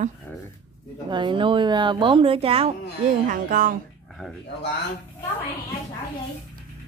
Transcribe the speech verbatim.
Ừ. Rồi nuôi bốn đứa cháu với thằng con. Ừ. Cháu mày sợ gì?